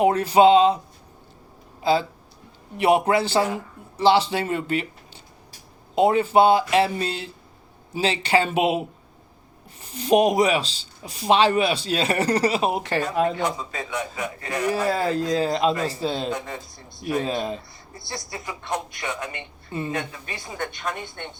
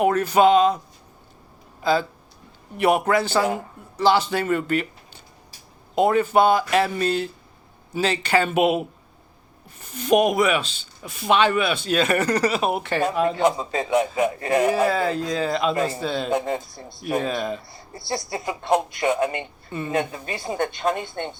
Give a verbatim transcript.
Oliver, uh, your grandson yeah. last name will be Oliver Emmy Nick Campbell. Four words, five words, yeah. Okay, I know. A bit like that, yeah. Yeah, yeah, I understand. I know it seems yeah. It's just different culture. I mean, mm. you know, the reason that Chinese names